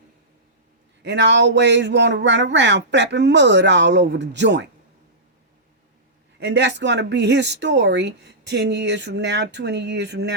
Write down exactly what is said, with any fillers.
And always want to run around flapping mud all over the joint. And that's going to be his story ten years from now, twenty years from now.